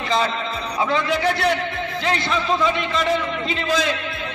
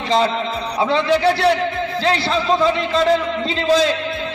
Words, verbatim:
card আপনারা দেখেছেন যে স্বাস্থ্য সাথী কার্ডের বিনিময়ে